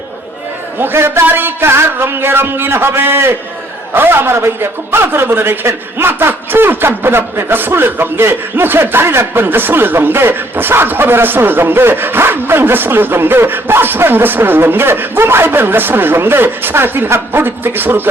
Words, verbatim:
মুখের দাড়ি কার রঙে রঙিন হবে? ও আমার ভাইরা, খুব ভালো করে বলে রেখেন, মাথার চুল কাটবেন আপনি রাসূলের রঙে, মুখে দাড়ি রাখবেন রাসূলের রঙে, পোশাক হবে রাসূলের রঙে, হাঁটবেন রাসূলের রঙে, বসবেন রাসূলের রঙে, ঘুমাইবেন রাসূলের রঙে, সাড়ে তিন হাত বডি থেকে শুরু